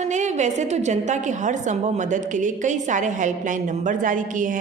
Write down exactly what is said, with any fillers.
ने वैसे तो जनता की हर संभव मदद के लिए कई सारे हेल्पलाइन नंबर जारी किए हैं।